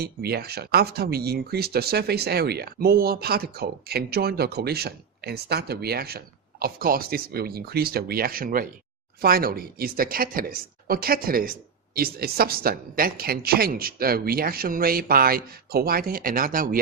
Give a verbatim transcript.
reaction. After we increase the surface area, more particles can join the collision and start the reaction. Of course, this will increase the reaction rate. Finally, is the catalyst. A catalyst is a substance that can change the reaction rate by providing another reaction.